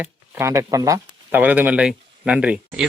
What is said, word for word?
Contact பண்ணலாம். தவறுதும் இல்லை. நன்றி.